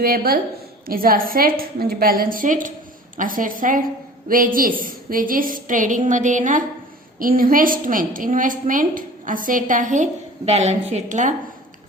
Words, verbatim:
Receivable is asset म्हणजे balance sheet asset side. Wedges wedges trading मध्ये येणार. Investment investment asset आहे balance शीटला.